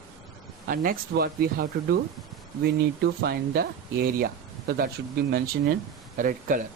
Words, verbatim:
And next what we have to do, we need to find the area. So that should be mentioned in red color.